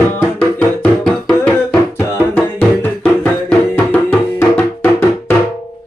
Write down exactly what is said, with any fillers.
(no speech)